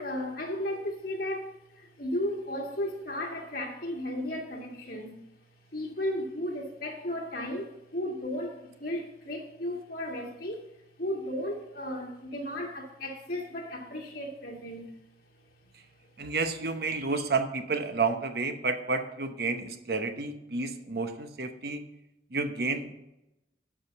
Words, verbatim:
uh, I would like to say that you also start attracting healthier connections. People who respect your time, who don't guilt trip you for resting, who don't uh, demand access but appreciate presence. And yes, you may lose some people along the way, but what you gain is clarity, peace, emotional safety. You gain